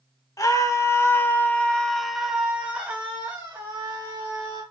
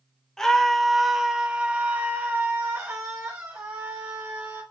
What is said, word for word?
(no speech)